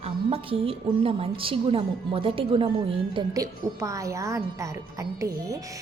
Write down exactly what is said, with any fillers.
అమ్మకి ఉన్న మంచి గుణము, మొదటి గుణము ఏంటంటే ఉపాయ అంటారు. అంటే